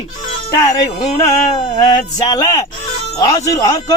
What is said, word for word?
टाढै हुन जाला हजुरहरूको